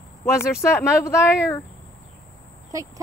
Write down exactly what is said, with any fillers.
Was there something over there? Take, take